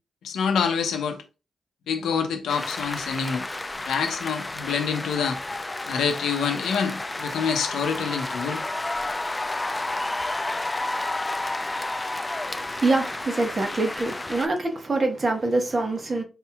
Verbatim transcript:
It's not always about big over the top songs anymore. Tracks now blend into the narrative and even become a storytelling tool. Yeah, it's exactly true. You know, like, like for example, the songs in